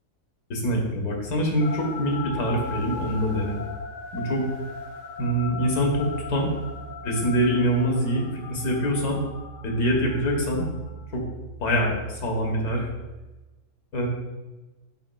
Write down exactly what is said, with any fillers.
Kesinlikle. Bak sana şimdi çok minik bir tarif vereyim, onu da dene. Bu çok hmm, insanı tok tutan, besin değeri inanılmaz iyi. Fitness yapıyorsan ve diyet yapacaksan çok bayağı sağlam bir tarif. Evet.